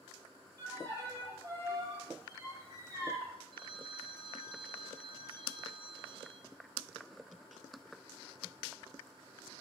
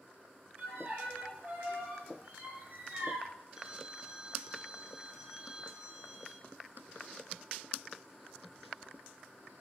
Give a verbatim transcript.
(no speech)